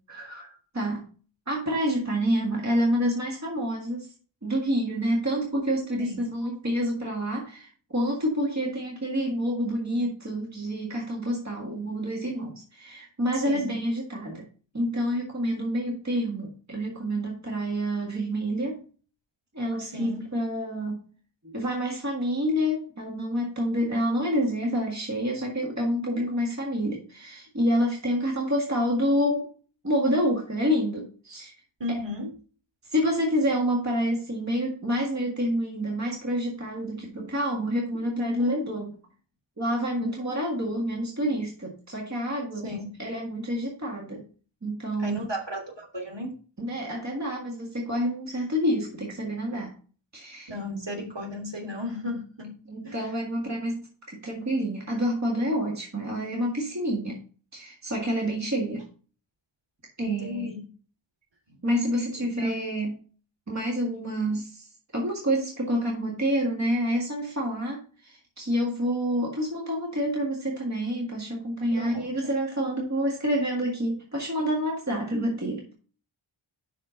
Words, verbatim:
Tá. A Praia de Ipanema, ela é uma das mais famosas do Rio, né? Tanto porque os turistas Sim. vão em peso para lá, quanto porque tem aquele morro bonito de cartão postal, o Morro dos Irmãos. Mas ela é bem Sim. agitada. Então eu recomendo um meio termo. Eu recomendo a Praia Vermelha. Ela Sim. fica Vai mais família, ela não é tão, de- ela não é deserta, ela é cheia, só que é um público mais família. E ela tem o cartão postal do Morro da Urca, é lindo. Uhum. Se você quiser uma praia assim, meio, mais meio termo ainda, mais pro agitado do que pro calmo, eu recomendo a Praia do Leblon. Lá vai muito morador, menos turista. Só que a água, Sim. ela é muito agitada. Aí não Então, dá pra tomar banho nem. né, até dá, mas você corre um certo risco, tem que saber nadar. Não, misericórdia, não sei não. Então, vai numa praia mais tranquilinha. A do Arpoador é ótima, ela é uma piscininha, só que ela é bem cheia. É, Entendi. mas se você Então, tiver mais algumas, algumas coisas para colocar no roteiro, né? Aí é só me falar que eu vou. Eu posso montar um roteiro para você também, posso te acompanhar, e aí você pronto. vai me falando que eu vou escrevendo aqui. Posso te mandar no WhatsApp o roteiro.